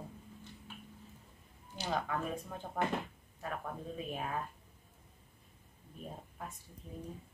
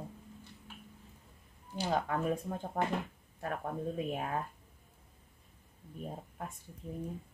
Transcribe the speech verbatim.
Ini nggak ambil semua coklatnya, ntar aku ambil dulu ya biar pas videonya.